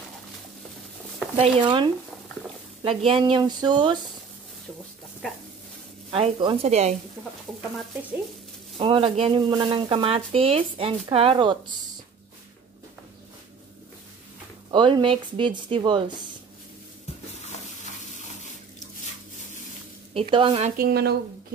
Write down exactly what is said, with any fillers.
Dayon, lagyan yung sus. Sus, taka. Ay, kuon sa di ay? Ito akong kamatis eh. Oh, lagyan mo na ng kamatis and carrots. All mixed vegetables. Ito ang aking manok.